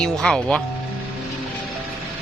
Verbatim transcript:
หิวข้าวบ่